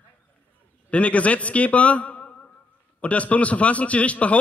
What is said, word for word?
Denn der Gesetzgeber und das Bundesverfassungsgericht behaupten,